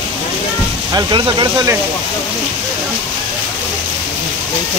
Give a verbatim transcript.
ಅಲ್ಲಿ ಕಳಿಸೋ ಕಳಿಸೋಲ್ಲಿ